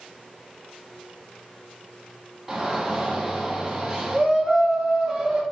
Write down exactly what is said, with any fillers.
(no speech)